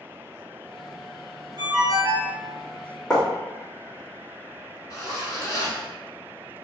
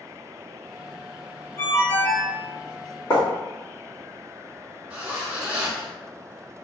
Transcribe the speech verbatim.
(no speech)